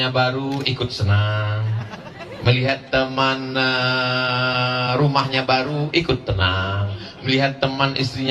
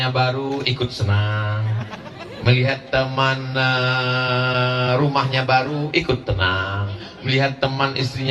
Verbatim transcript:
baru ikut senang, melihat teman uh, rumahnya baru ikut tenang, melihat teman istrinya